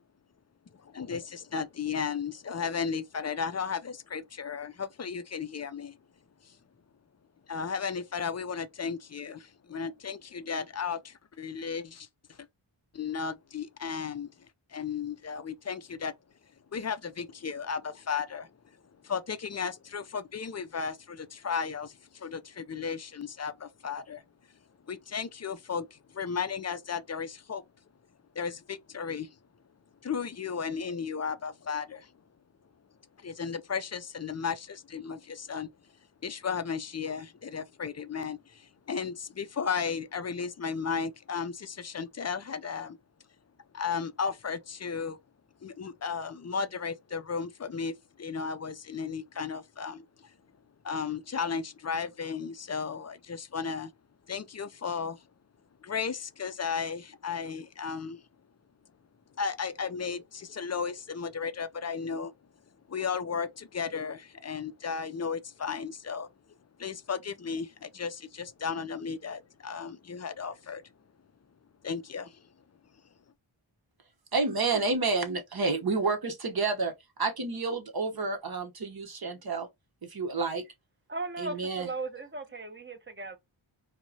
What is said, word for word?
And this is not the end. So, Heavenly Father, I don't have a scripture. Hopefully, you can hear me. Uh, Heavenly Father, we want to thank you. We want to thank you that our relationship is not the end. And uh, we thank you that we have the victory, Abba Father, for taking us through, for being with us through the trials, through the tribulations, Abba Father. We thank you for reminding us that there is hope, there is victory through you and in you, Abba Father. It is in the precious and the matchless name of your Son, Yeshua HaMashiach, that I've prayed, amen. And before I, I release my mic, um, Sister Chantel had um, um, offered to m- uh, moderate the room for me if, you know, I was in any kind of um, um, challenge driving. So I just want to thank you for grace because I, I, um, I, I I made Sister Lois the moderator, but I know we all work together and I know it's fine. So please forgive me. I just, it just dawned on me that um, you had offered. Thank you. Amen. Amen. Hey, we workers together. I can yield over um, to you, Chantel, if you would like. Oh no, Sister Amen. Lois, it's okay. We here together.